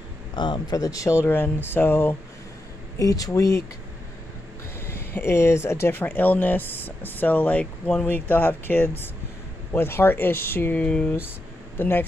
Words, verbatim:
um, for the children. So each week is a different illness. So like one week they'll have kids with heart issues, the next